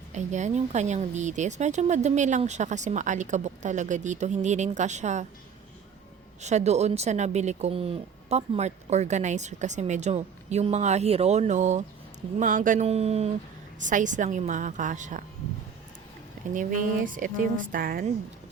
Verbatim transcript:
Ayan yung kanyang details. Medyo madumi lang siya kasi maalikabok talaga dito. Hindi rin ka siya, siya doon sa nabili kong Pop Mart organizer kasi medyo yung mga Hirono, mga ganung size lang yung makakasya. Anyways, ito yung stand.